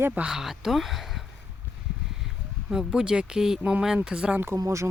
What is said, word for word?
Є багато. Ми в будь-який момент зранку можемо